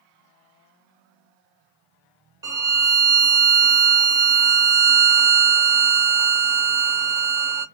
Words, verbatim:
(no speech)